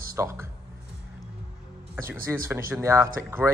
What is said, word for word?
stock. As you can see, it's finished in the Arctic grey.